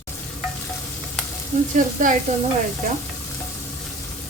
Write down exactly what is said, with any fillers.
ചെറുതായിട്ടൊന്ന് വഴറ്റാം.